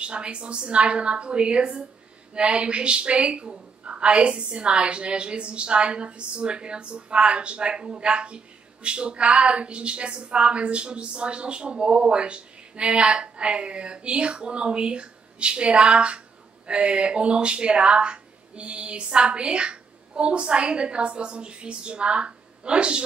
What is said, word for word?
Justamente são sinais da natureza, né? E o respeito a esses sinais, né? Às vezes a gente está ali na fissura querendo surfar, a gente vai para um lugar que custou caro, que a gente quer surfar, mas as condições não estão boas, né? É, ir ou não ir, esperar é, ou não esperar, e saber como sair daquela situação difícil de mar antes de